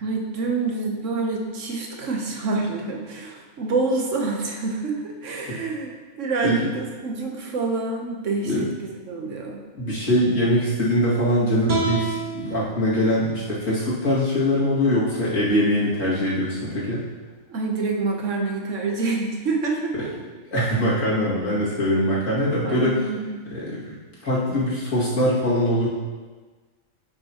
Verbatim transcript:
Hani, dümdüz, böyle, çift kaşarlı, bol salçalı, birazcık da sucuk falan dehşet güzel oluyor. Bir şey yemek istediğinde falan canın ilk aklına gelen, işte, fast food tarzı şeyler mi oluyor yoksa ev yemeği mi tercih ediyorsun peki? Ay, direkt makarnayı tercih ediyorum. Makarna mı? Ben de severim makarnayı da böyle, Aynen. eee, farklı bir soslar falan olur.